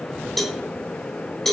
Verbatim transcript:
(no speech)